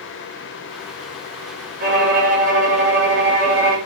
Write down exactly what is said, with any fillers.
(no speech)